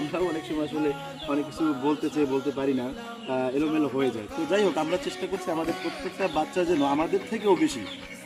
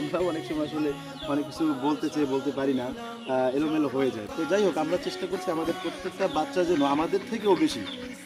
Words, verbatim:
আমরাও অনেক সময় আসলে অনেক কিছু বলতে চেয়ে বলতে পারি না, এলোমেলো হয়ে যায়। তো যাই হোক, আমরা চেষ্টা করছি আমাদের প্রত্যেকটা বাচ্চা যেন আমাদের থেকেও বেশি